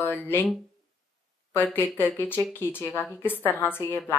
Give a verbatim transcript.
link पर click करके check कीजिएगा कि किस तरह से ये ब्लैक